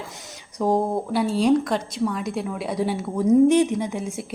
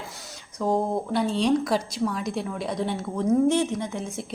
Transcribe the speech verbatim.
So ನಾನು ಏನು ಖರ್ಚು ಮಾಡಿದೆ ನೋಡಿ, ಅದು ನನಗೆ ಒಂದೇ ದಿನದಲ್ಲಿ ಸಿಕ್ಕಿದೆ.